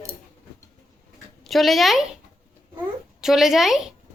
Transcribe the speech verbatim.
চলে যাই চলে যাই